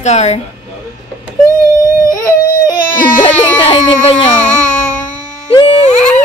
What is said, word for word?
Car. Galing na, hindi ba niya?